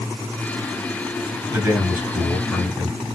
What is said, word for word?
The dam was cool, frankly.